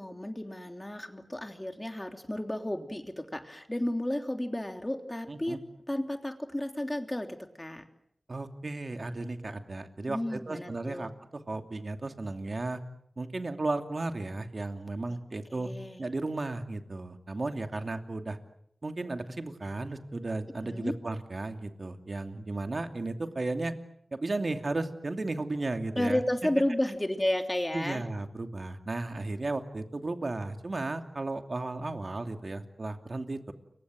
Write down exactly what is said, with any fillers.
Momen di mana kamu tuh akhirnya harus merubah hobi gitu, Kak, dan memulai hobi baru tapi Mhm. tanpa takut ngerasa gagal gitu, Kak? Oke, ada nih, Kak, ada. Jadi waktu Mmm, itu gimana sebenarnya tuh? aku tuh hobinya tuh senengnya mungkin yang keluar-keluar ya, yang memang dia itu Oke. nggak di rumah gitu. Namun ya karena aku udah mungkin ada kesibukan, terus udah ada juga Mhm. keluarga gitu, yang di mana ini tuh kayaknya nggak bisa nih, harus ganti nih hobinya gitu ya. Prioritasnya berubah jadinya ya, Kak, ya? Iya, berubah. Nah, akhirnya waktu itu berubah. Cuma kalau awal-awal gitu ya, setelah berhenti itu